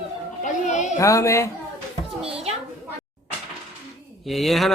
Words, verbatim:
빨리 해. 다음에. 시작. 얘, 얘 하나.